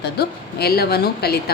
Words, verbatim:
ಎಲ್ಲವನ್ನೂ ಕಲಿತಾ